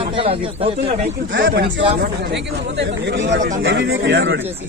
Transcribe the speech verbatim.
vehicles